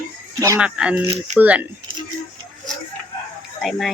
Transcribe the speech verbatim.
บ่มักอันเปื้อนใส่ไม้